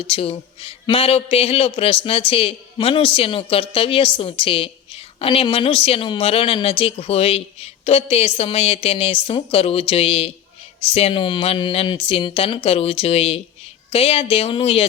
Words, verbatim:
છું। મારો પહેલો પ્રશ્ન છે, મનુષ્યનું કર્તવ્ય શું છે અને મનુષ્યનું મરણ નજીક હોય તો તે સમયે તેને શું કરવું જોઈએ? શેનું મનન ચિંતન કરવું જોઈએ? કયા દેવનું